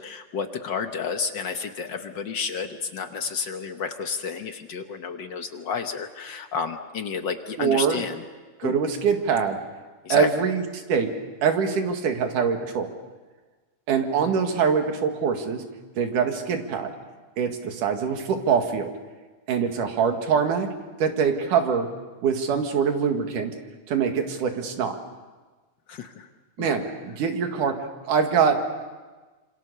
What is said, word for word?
what the car does, and I think that everybody should. It's not necessarily a reckless thing if you do it where nobody knows the wiser. Um, and you like you Or understand go to a skid pad. exactly. Every state, every single state has highway patrol. And on those highway patrol courses, they've got a skid pad. It's the size of a football field. And it's a hard tarmac that they cover with some sort of lubricant to make it slick as snot. Man, get your car. I've got